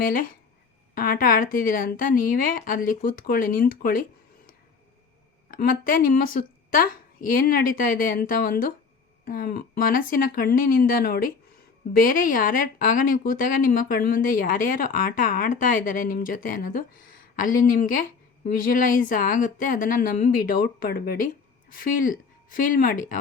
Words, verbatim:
ಮೇಲೆ ಆಟ ಆಡ್ತಿದ್ದೀರ ಅಂತ ನೀವೇ ಅಲ್ಲಿ ಕೂತ್ಕೊಳ್ಳಿ, ನಿಂತ್ಕೊಳ್ಳಿ. ಮತ್ತು ನಿಮ್ಮ ಸುತ್ತ ಏನು ನಡೀತಾ ಇದೆ ಅಂತ ಒಂದು ಮನಸ್ಸಿನ ಕಣ್ಣಿನಿಂದ ನೋಡಿ. ಬೇರೆ ಯಾರ್ಯಾರು ಆಗ ನೀವು ಕೂತಾಗ ನಿಮ್ಮ ಕಣ್ಮುಂದೆ ಯಾರ್ಯಾರು ಆಟ ಆಡ್ತಾ ಇದ್ದಾರೆ ನಿಮ್ಮ ಜೊತೆ ಅನ್ನೋದು ಅಲ್ಲಿ ನಿಮಗೆ ವಿಜುವಲೈಸ್ ಆಗುತ್ತೆ. ಅದನ್ನು ನಂಬಿ ಡೌಟ್ ಪಡಬೇಡಿ, ಫೀಲ್ ಫೀಲ್ ಮಾಡಿ.